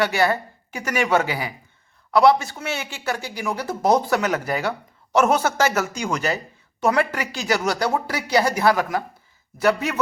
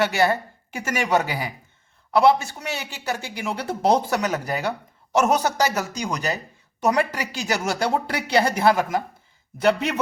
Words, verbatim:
गया है कितने वर्ग हैं। अब आप इसको में एक एक करके गिनोगे तो बहुत समय लग जाएगा और हो सकता है गलती हो जाए, तो हमें ट्रिक की जरूरत है। वो ट्रिक क्या है ध्यान रखना, जब भी